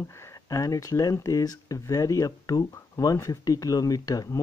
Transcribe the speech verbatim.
and its length is vary up to one hundred fifty kilometers.